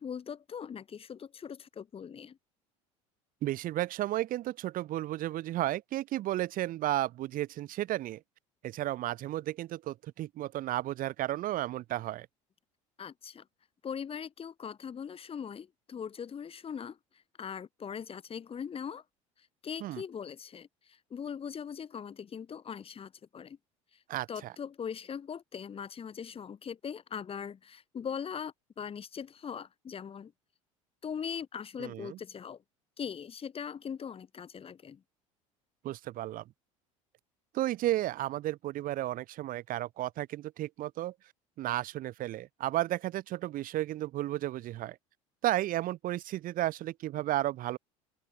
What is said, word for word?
ভুল তথ্য নাকি শুধু ছোট ছোট ভুল নিয়ে? বেশিরভাগ সময় কিন্তু ছোট ভুল বোঝাবুঝি হয় কে কি বলেছেন বা বুঝিয়েছেন সেটা নিয়ে। এছাড়াও মাঝে মধ্যে কিন্তু তথ্য ঠিক মতো না বোঝার কারণেও এমনটা হয়। আচ্ছা, পরিবারে কেউ কথা বলার সময় ধৈর্য ধরে শোনা আর পরে যাচাই করে নেওয়া, কে হুম। কি বলেছে, ভুল বোঝাবুঝি কমাতে কিন্তু অনেক সাহায্য করে। আচ্ছা। তথ্য পরিষ্কার করতে মাঝে মাঝে সংক্ষেপে আবার বলা বা নিশ্চিত হওয়া, যেমন তুমি আসলে হুম। বলতে চাও কি, সেটা কিন্তু অনেক কাজে লাগে। বুঝতে পারলাম। তো এই যে আমাদের পরিবারে অনেক সময় কারো কথা কিন্তু ঠিক মতো না শুনে ফেলে, আবার দেখা যায় ছোট বিষয়ে কিন্তু ভুল বোঝাবুঝি হয়। তাই এমন পরিস্থিতিতে আসলে কিভাবে আরো ভালো